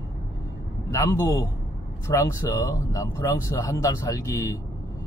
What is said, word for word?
남부 프랑스, 남프랑스 한 달 살기